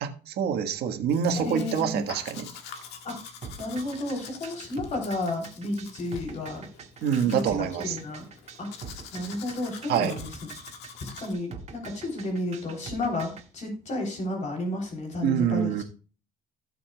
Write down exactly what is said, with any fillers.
あ、そうですそうです。みんなそこ行ってますね、確かに。あ、なるほど。そこの中がビーチは、うん、だと思います。あ、なるほど。そうなんですね。確かになんか地図で見ると島がちっちゃい島がありますね、ザンジバル